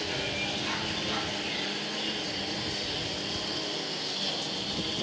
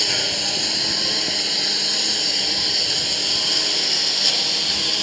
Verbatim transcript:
(no speech)